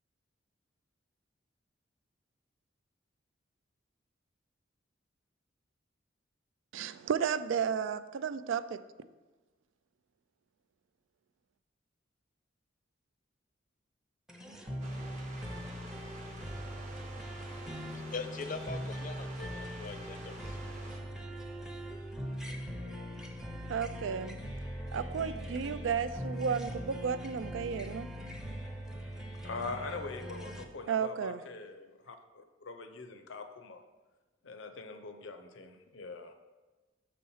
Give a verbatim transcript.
Put up the current topic. Ya, silakan kerja. Okay. Ako, do you guys want to book what nam kayo? Ah, anyway, we will to put okay. Robert using Kakuma, and I think I'll book something. Yeah.